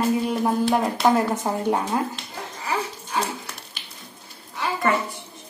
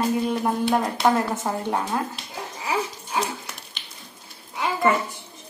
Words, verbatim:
ആംഗിളിൽ നല്ല വെട്ടം വരുന്ന സൈഡിലാണ്.